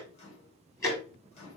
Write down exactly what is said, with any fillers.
(no speech)